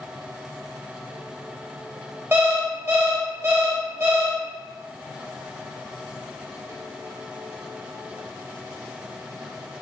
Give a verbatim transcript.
(no speech)